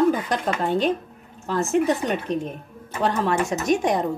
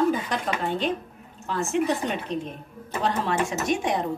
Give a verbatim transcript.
हम ढककर पकाएंगे पाँच से दस मिनट के लिए और हमारी सब्जी तैयार हो